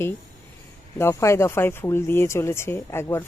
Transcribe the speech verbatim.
দফায় দফায় ফুল দিয়ে চলেছে। একবার